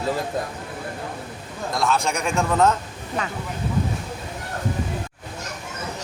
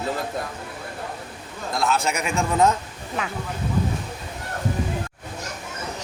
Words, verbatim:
তাহলে হাঁস একা খাইতে পারবো না?